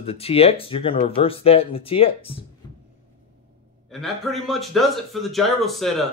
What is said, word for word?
the T X, you're going to reverse that in the T X. And that pretty much does it for the gyro setup.